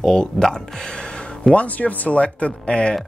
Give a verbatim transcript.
all done. Once you have selected a